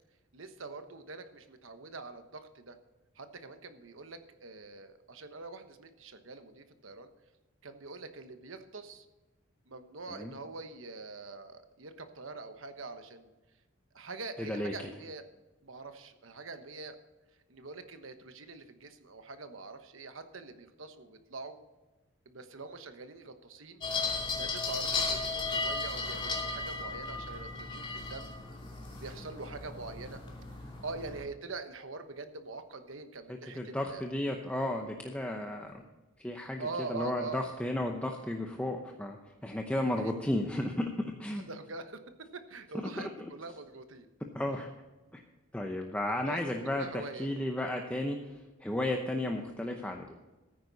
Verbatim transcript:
لسه برضه ودانك مش متعوده على الضغط ده. حتى كمان كان بيقول لك آه عشان انا واحده زميلتي شغاله مدير في الطيران، كان بيقول لك اللي بيغطس ممنوع ان مم. هو ي- يركب طياره او حاجه، علشان حاجه ايه ده هي ليه حاجه كده؟ علميه ما اعرفش، حاجه علميه ان بيقول لك النيتروجين اللي في الجسم او حاجه ما اعرفش ايه. حتى اللي بيغطسوا وبيطلعوا بس لو هم شغالين غطاسين لازم تعرفوا ينزلوا ميه او بيعملوا حاجه معينه عشان النيتروجين في الدم بيحصل له حاجه معينه. اه يعني هي طلع الحوار بجد معقد جاي كان من حتة ناحيه ال الضغط ديت اه ده كده في حاجة كده اه اللي اه هو اه الضغط هنا والضغط يجي فوق، فاحنا كده مضغوطين. ده بجد والله حياتنا كلها مضغوطين. اه طيب انا بس عايزك قول لي بقى هوايه. تحكي لي بقى تاني هواية تانية مختلفة عن